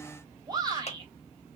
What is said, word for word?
Why?